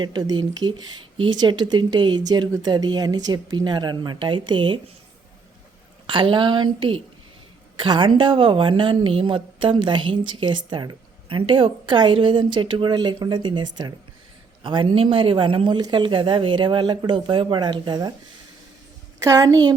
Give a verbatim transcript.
చెట్టు దీనికి ఈ చెట్టు తింటే ఇది జరుగుతుంది అని చెప్పినారనమాట. అయితే అలాంటి ఖాండవ వనాన్ని మొత్తం దహించుకేస్తాడు. అంటే ఒక్క ఆయుర్వేదం చెట్టు కూడా లేకుండా తినేస్తాడు. అవన్నీ మరి వనమూలికలు కదా, వేరే వాళ్ళకు కూడా ఉపయోగపడాలి కదా. కానీ